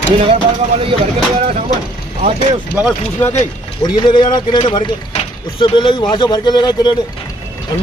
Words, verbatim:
ये नगर पालिका वाले ये भर के ले जा रहा सामान आके उस बगल सूचना के और ये लेके जा रहा क्रेट भर के, उससे पहले भी वहाँ से भर के ले गए क्रेट।